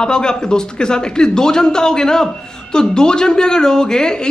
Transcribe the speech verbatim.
आप आओगे आपके दोस्तों के साथ, एटलीस्ट दो जन तो आओगे ना आप, तो दो जन भी अगर रहोगे